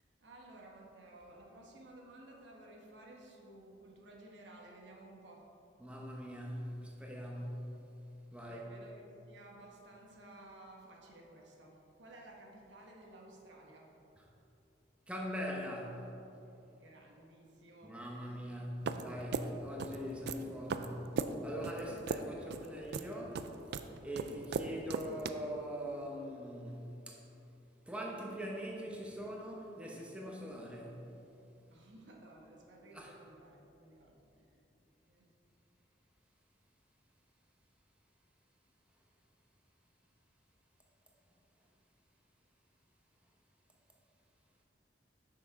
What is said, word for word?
Allora, Matteo, la prossima domanda te la vorrei fare su cultura generale, vediamo un po'. Mamma mia, speriamo. Vai. Credo che sia abbastanza facile questa. Qual è la capitale dell'Australia? Canberra. Grandissimo. Mamma mia, dai, oggi sono qua. Allora adesso te ne faccio una io e ti chiedo mm, quanti pianeti ci sono nel sistema solare? Madonna, aspetta che devo contare. Vediamo.